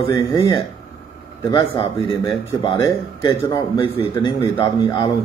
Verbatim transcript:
Hey, the best are beating me, Chibade, catch on, may say, the name of the Dami Alon.